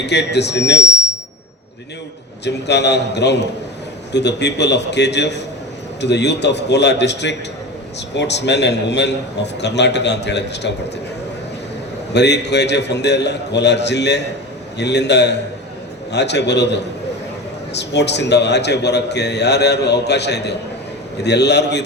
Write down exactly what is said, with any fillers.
Dedicate this renewed, renewed Gymkhana ground to the people of K G F, to the youth of Kolar district, sportsmen and women of Karnataka ಅಂತ ಹೇಳಕ್ಕೆ ಇಷ್ಟಪಡ್ತೀನಿ. ಬರೀ K G F ಒಂದೇ ಅಲ್ಲ, ಕೋಲಾರ ಜಿಲ್ಲೆ ಇಲ್ಲಿಂದ ಆಚೆ ಬರೋದು, ಸ್ಪೋರ್ಟ್ಸಿಂದ ಆಚೆ ಬರೋಕ್ಕೆ ಯಾರ್ಯಾರು ಅವಕಾಶ ಇದೆಯೋ ಇದೆಲ್ಲರಿಗೂ